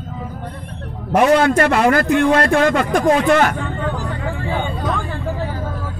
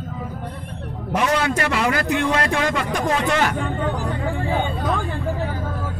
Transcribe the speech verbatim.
भाऊ आमच्या भावना तीव्र आहे तेवढं फक्त पोहोचवा।